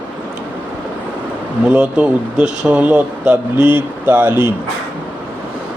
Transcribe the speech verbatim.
মূলত উদ্দেশ্য হলো তাবলীগ তালিম।